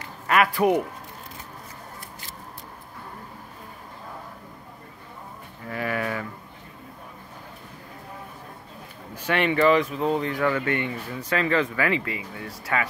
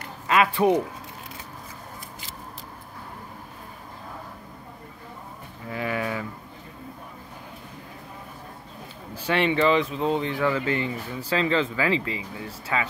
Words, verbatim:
at all. Um, the same goes with all these other beings, and the same goes with any being that is attached